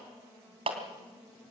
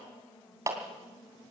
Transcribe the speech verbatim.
(no speech)